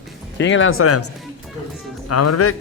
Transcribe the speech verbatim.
Keyingi so'raymiz. Amirbek